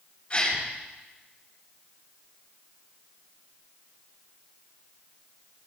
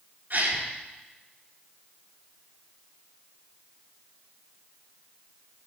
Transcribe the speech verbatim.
(no speech)